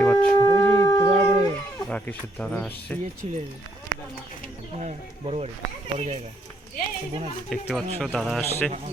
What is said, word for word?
রাকেশের দ্বারা আসছে দেখতে পাচ্ছ, দাদা আসছে।